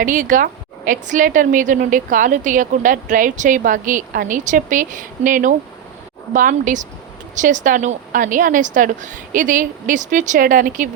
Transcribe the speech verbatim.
రెడీగా ఎక్స్లేటర్ మీద నుండి కాలు తీయకుండా డ్రైవ్ చేయి బాగి అని చెప్పి నేను బాంబ్ డిస్ చేస్తాను అని అనేస్తాడు. ఇది డిస్ప్యూట్ చేయడానికి